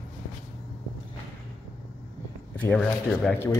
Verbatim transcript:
If you ever have to evacuate